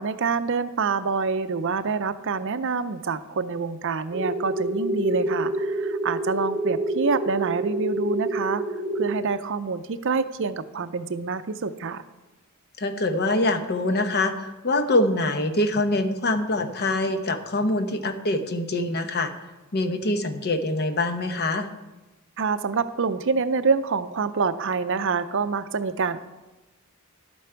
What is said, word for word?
ในการเดินป่าบ่อยหรือว่าได้รับการแนะนำจากคนในวงการเนี่ยก็จะยิ่งดีเลยค่ะอาจจะลองเปรียบเทียบหลายๆรีวิวดูนะคะเพื่อให้ได้ข้อมูลที่ใกล้เคียงกับความเป็นจริงมากที่สุดค่ะ ถ้าเกิดว่าอยากรู้นะคะว่ากลุ่มไหนที่เขาเน้นความปลอดภัยกับข้อมูลที่อัปเดตจริงๆนะคะมีวิธีสังเกตยังไงบ้างไหมคะค่ะสำหรับกลุ่มที่เน้นในเรื่องของความปลอดภัยนะคะก็มักจะมีการ